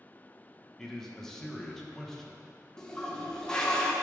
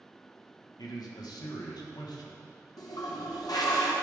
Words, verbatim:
It is a serious question.